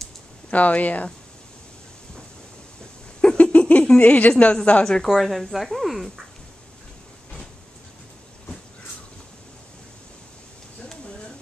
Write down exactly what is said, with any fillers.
Oh, yeah. He just knows it's how it's recording him. He's like, hmm.